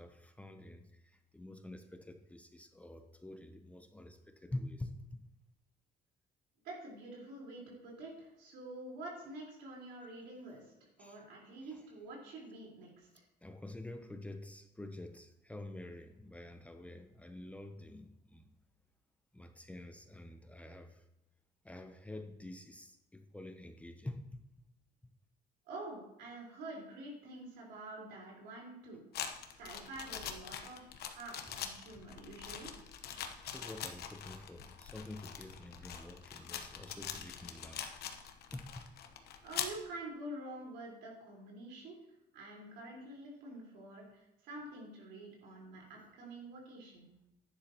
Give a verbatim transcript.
are found in the most unexpected places or told in the most unexpected ways. That's a beautiful way to put it. So, what's next on your reading list? Or at least, what should be next? I'm considering projects project Hail Mary by Underwear. I love the Martians, and I have I have heard this is equally engaging. Oh, I have heard great things about that one too. Sci fi with a lot of heart and humor, usually. That's what I'm hoping for. Something to keep my brain working, but also to make me laugh. Uh, you can't go wrong with the combination. I am currently looking for something to read on my upcoming vacation.